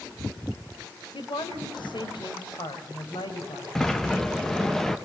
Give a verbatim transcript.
He bought me a suitcase, scarf, and a bloody bag.